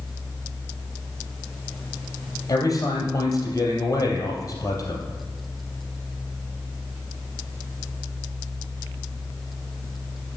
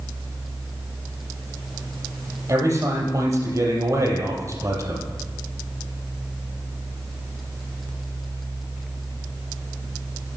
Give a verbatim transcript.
Every sign points to getting away off this plateau.